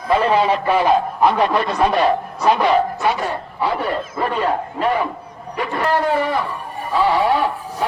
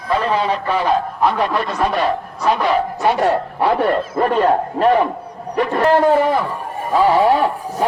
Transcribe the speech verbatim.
தலைவான கால அங்க போயிட்டு சண்டை சண்டை சண்டை அது உடைய நேரம்